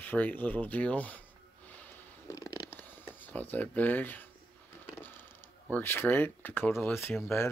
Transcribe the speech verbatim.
freight little deal. About that big. Works great. Dakota lithium battery.